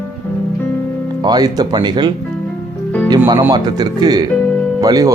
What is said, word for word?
ஆயத்த பணிகள் இம்மனமாற்றத்திற்கு வழிவகுக்கும்.